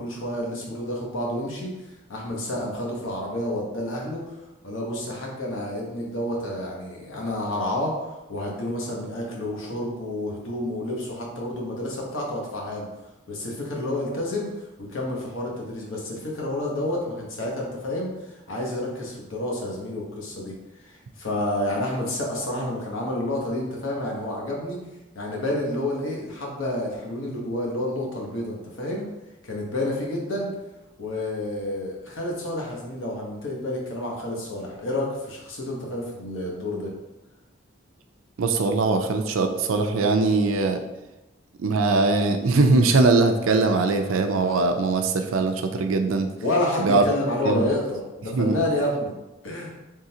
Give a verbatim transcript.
شويه الاسم كده ياخد بعضه ويمشي. احمد السقا خده في العربيه ووداه لاهله قال له بص يا حاج انا ابنك دوت يعني انا هرعاه وهديله مثلا اكل وشرب وهدوم ولبس وحتى برضه المدرسه بتاعته هدفعها له، بس الفكره اللي هو يلتزم ويكمل في حوار التدريس. بس الفكره الولد دوت ما كان ساعتها انت فاهم عايز يركز في الدراسه يا زميلي والقصه دي. فيعني احمد السقا الصراحه لما كان عمل اللقطه دي انت فاهم يعني هو عجبني، يعني باين اللي هو الايه الحبه الحلوين اللي جواه اللي هو النقطه البيضاء انت فاهم كانت باينه فيه جدا. وخالد صالح يا زميلي لو هننتقل بقى الكلام عن خالد صالح ايه رايك في شخصيته انت فاهم في الدور ده؟ بص والله هو خالد شا- صالح يعني ما مش انا اللي هتكلم عليه فاهم، هو ممثل فعلا شاطر جدا. ولا حد بيعرف يتكلم عليه ولا يقدر، ده فنان يا ابني.